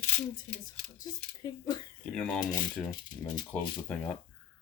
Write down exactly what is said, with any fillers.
Just pick. Give your mom one too, and then close the thing up.